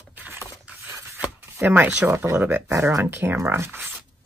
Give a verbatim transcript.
It might show up a little bit better on camera.